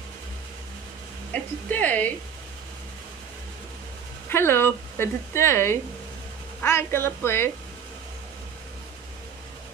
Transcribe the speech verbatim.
And today, hello, and today I'm gonna play